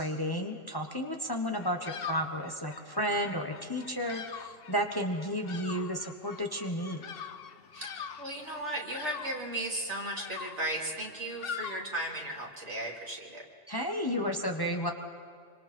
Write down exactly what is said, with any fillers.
exciting talking with someone about your progress, like a friend or a teacher that can give you the support that you need. Well, you know what? You have given me so much good advice. Thank you for your time and your help today. I appreciate it. Hey, you are so very welcome.